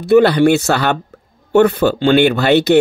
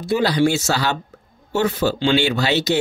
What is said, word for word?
अब्दुल हमीद साहब उर्फ मुनीर भाई के